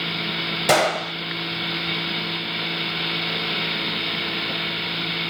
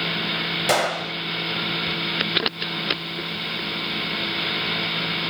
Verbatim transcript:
(no speech)